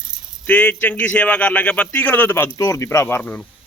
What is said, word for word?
ਤੇ ਚੰਗੀ ਸੇਵਾ ਕਰ ਲਾਂਗੇ ਆਪਾਂ ਤੀਹ ਕਿਲੋ ਦੁੱਧ ਪਾ ਤੋਰ ਦੀ ਭਰਾ ਬਾਹਰ ਨੂੰ ਇਹਨੂੰ।